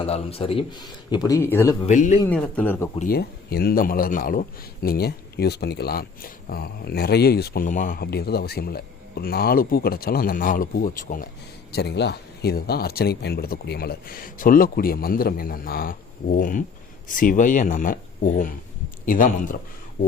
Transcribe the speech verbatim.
இருந்தாலும் சரி, இப்படி இதில் வெள்ளை நிறத்தில் இருக்கக்கூடிய எந்த மலர்னாலும் நீங்கள் யூஸ் பண்ணிக்கலாம். நிறைய யூஸ் பண்ணுமா அப்படின்றது அவசியம் இல்லை. ஒரு நாலு பூ கிடச்சாலும் அந்த நாலு பூ வச்சுக்கோங்க, சரிங்களா? இதுதான் அர்ச்சனைக்கு பயன்படுத்தக்கூடிய மலர். சொல்லக்கூடிய மந்திரம் என்னென்னா, ஓம் சிவய நம ஓம். இதுதான் மந்திரம்.